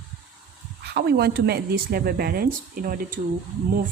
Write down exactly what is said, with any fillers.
how we want to make this level balance in order to move